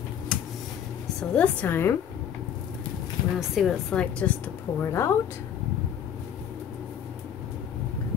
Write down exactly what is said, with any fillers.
So this time, I'm going to see what it's like just to pour it out.